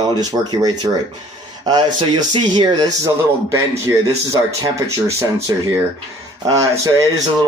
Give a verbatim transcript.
I'll just work your way through it. Uh, so you'll see here, this is a little bent here. This is our temperature sensor here. Uh, so it is a little